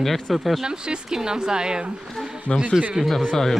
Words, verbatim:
Nie chcę też? Nam wszystkim nawzajem. Nam wszystkim nawzajem.